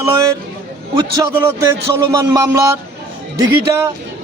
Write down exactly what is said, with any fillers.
উচ্চ আদালতে চলমান মামলার ডিগ্রিটা